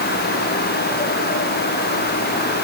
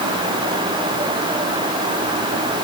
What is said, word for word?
(no speech)